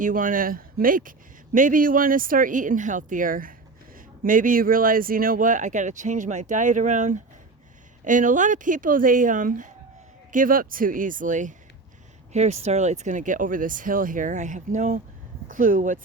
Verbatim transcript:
you want to make. Maybe you want to start eating healthier. Maybe you realize, you know what, I got to change my diet around. And a lot of people, they um, give up too easily. Here, Starlight's going to get over this hill here. I have no clue what's